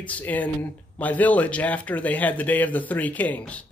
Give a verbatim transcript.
in my village after they had the Day of the Three Kings.